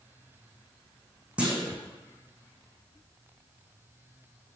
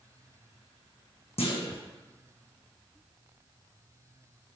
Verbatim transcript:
(no speech)